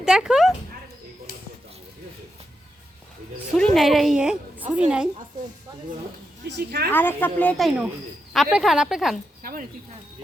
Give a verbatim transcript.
দেখো ছুরি নাই রে ইয়ে ছুরি নাই আর একটা প্লেট আইনো আপনি খান আপনি খান